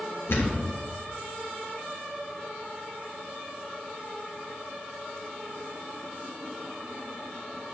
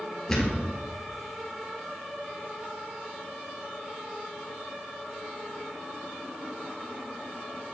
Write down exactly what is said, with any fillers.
(no speech)